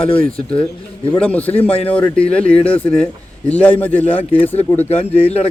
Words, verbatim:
ആലോചിച്ചിട്ട് ഇവിടെ മുസ്ലിം മൈനോറിറ്റിയിലെ ലീഡേഴ്സിനെ ഇല്ലായ്മ ചെല്ലാൻ കേസിൽ കൊടുക്കാൻ ജയിലിലടക്കാൻ